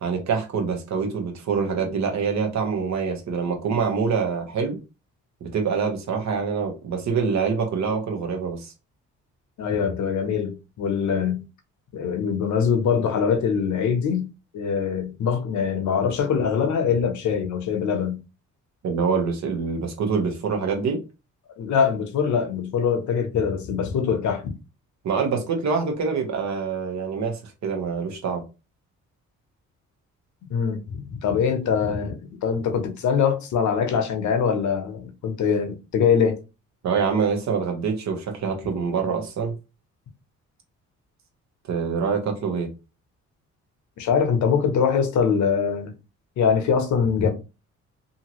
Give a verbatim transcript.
عن الكحك والبسكويت والبيتيفور والحاجات دي. لا هي ليها طعم مميز كده لما تكون معمولة حلو، بتبقى لا بصراحة يعني أنا بسيب العلبة كلها وآكل غريبها بس. ايوه بتبقى جميل. وال بمناسبة برضه حلويات العيد دي، آه، بخ... يعني ما بعرفش اكل اغلبها الا بشاي او شاي بلبن. اللي هو البس... البسكوت والبيتيفور والحاجات دي. لا البوتفور، لا البوتفور هو التاجر كده، بس البسكوت والكحك. مع البسكوت لوحده كده بيبقى يعني ماسخ كده ملوش طعم. مم. طب ايه انت، طب انت كنت بتسألني اصلا على الاكل عشان جعان، ولا كنت كنت جاي ليه؟ اه يا عم انا لسه ما اتغديتش وشكلي هطلب من بره اصلا. ت- رايك اطلب ايه؟ مش عارف، انت ممكن تروح يا اسطى ال- يعني في اصلا